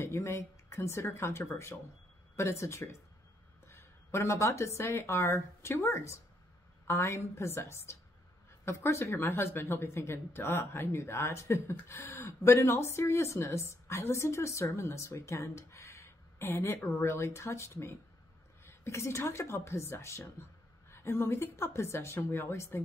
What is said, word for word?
You may consider controversial, but it's the truth. What I'm about to say are two words. I'm possessed. Of course, if you're my husband, he'll be thinking, duh, I knew that. But in all seriousness, I listened to a sermon this weekend and it really touched me because he talked about possession. And when we think about possession, we always think